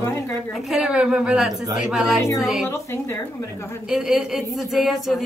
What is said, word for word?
Go ahead and grab your. I couldn't remember that to save my life today. Your own little thing there. I'm gonna go ahead and. It, it, it's the day after the.